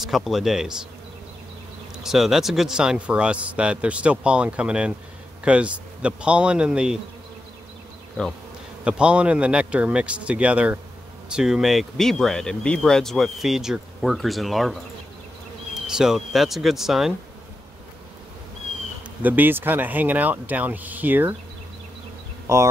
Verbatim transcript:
couple of days. So that's a good sign for us that there's still pollen coming in, because the pollen and the oh, the pollen and the nectar mixed together to make bee bread, and bee bread's what feeds your workers and larvae. So that's a good sign. The bees kind of hanging out down here